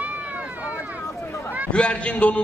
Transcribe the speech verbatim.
Güvercin donun